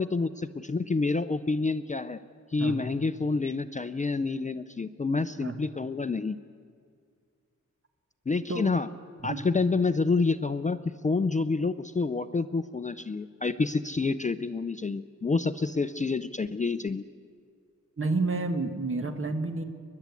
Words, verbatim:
तो मुझसे पूछो ना कि मेरा ओपिनियन क्या है कि हाँ हाँ। महंगे फोन लेना चाहिए या नहीं लेना चाहिए, तो मैं हाँ सिंपली हाँ। कहूंगा नहीं। तो लेकिन हाँ, आज के हम्म, टाइम पे मैं जरूर ये कहूंगा कि फोन जो भी लो उसमें वाटर प्रूफ होना चाहिए, I P sixty eight rating होनी चाहिए, वो सबसे सेफ चीज है जो चाहिए ही चाहिए। नहीं, मैं मेरा प्लान भी नहीं